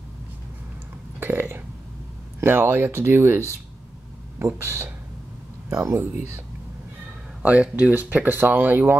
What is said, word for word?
Okay. Now all you have to do is, whoops, not movies. All you have to do is pick a song that you want.